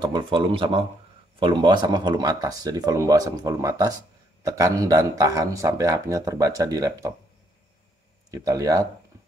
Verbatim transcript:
tombol volume sama volume bawah sama volume atas. Jadi volume bawah sama volume atas, tekan dan tahan sampai H P-nya terbaca di laptop. Kita lihat